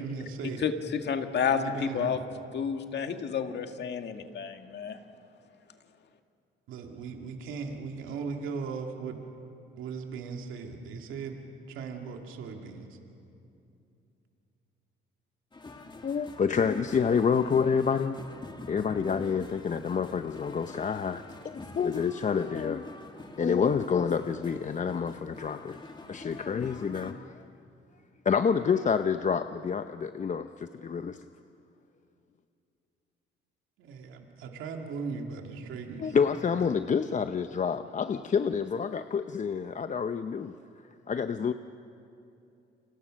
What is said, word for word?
He took six hundred thousand people off food stamps. He just over there saying anything, man. Look, we, we can't, we can only go off what, what is being said. They said Train bought soybeans. But Train, you see how they road pulled everybody? Everybody got in thinking that the motherfucker was gonna go sky high. Because it's trying to deal. And it was going up this week, and now that motherfucker dropping. That shit crazy now. And I'm on the good side of this drop, to be honest, you know, just to be realistic. Hey, I, I try to warn you about the straight. No, I said I'm on the good side of this drop. I be killing it, bro. I got puts in. I already knew. I got this new.